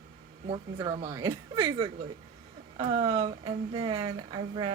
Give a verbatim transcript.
workings of our mind, basically. Um, and then I read